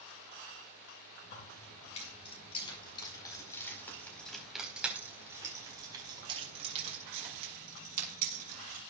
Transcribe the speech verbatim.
(no speech)